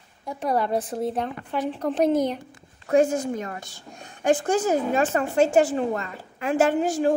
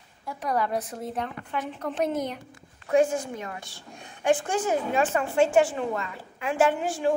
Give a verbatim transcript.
A palavra solidão faz-me companhia. Coisas melhores. As coisas melhores são feitas no ar. Andar nas nuvens.